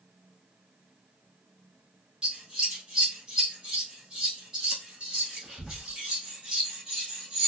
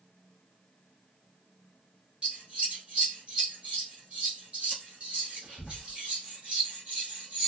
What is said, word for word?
(no speech)